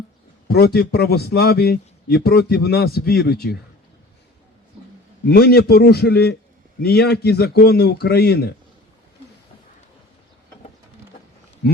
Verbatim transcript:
против православия и против нас, віруючих. Ми не порушили ніякі закони України.